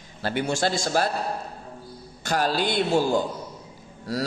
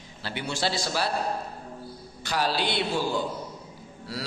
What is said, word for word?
Nabi Musa disebut Kalimullah.